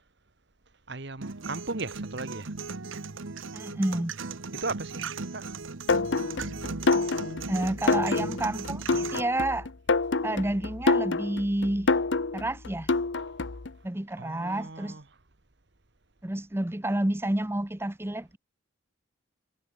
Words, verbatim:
Ayam kampung ya, satu lagi ya. Hmm. Itu apa sih, Kak? Uh, kalau ayam kampung sih dia uh, dagingnya lebih keras ya, lebih keras. Oh. Terus terus lebih kalau misalnya mau kita fillet